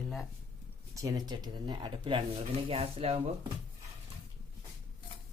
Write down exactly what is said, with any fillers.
ഉള്ള ചീനച്ചട്ടി തന്നെ അടുപ്പിലാണ് നിങ്ങൾ. പിന്നെ ഗ്യാസിലാവുമ്പോൾ